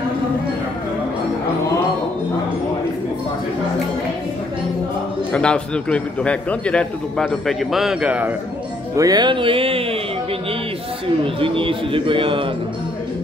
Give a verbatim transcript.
Canal Cidadão do Recanto, direto do bar do Pé de Manga. Goiano, hein? Vinícius, Vinícius e Goiano.